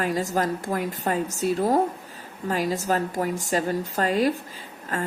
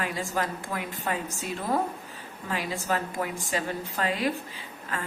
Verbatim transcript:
minus one point five zero minus one point seven five